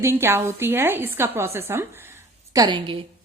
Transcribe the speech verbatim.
क्या होती है इसका प्रोसेस हम करेंगे।